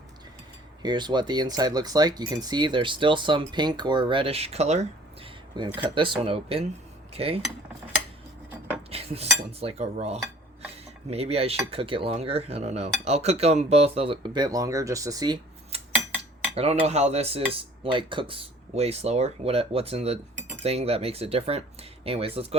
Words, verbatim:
Here's what the inside looks like. You can see there's still some pink or reddish color. We're going to cut this one open. Okay. This one's like a raw. Maybe I should cook it longer. I don't know. I'll cook them both a, a bit longer just to see. I don't know how this is like cooks way slower. What what's in the thing that makes it different. Anyways, let's go.